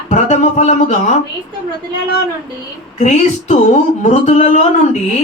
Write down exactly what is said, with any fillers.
ప్రథమ ఫలముగా క్రీస్తు మృతులలో నుండి క్రీస్తు మృతులలో నుండి